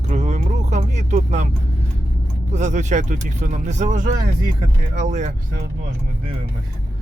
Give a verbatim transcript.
круговим рухом, і тут нам, зазвичай тут ніхто нам не заважає з'їхати, але все одно ж ми дивимось